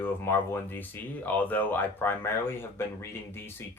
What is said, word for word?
of Marvel and D C, although I primarily have been reading D C